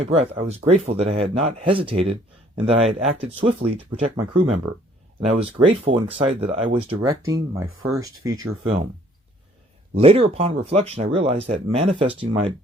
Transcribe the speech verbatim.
my breath, I was grateful that I had not hesitated and that I had acted swiftly to protect my crew member, and I was grateful and excited that I was directing my first feature film. Later, upon reflection, I realized that manifesting my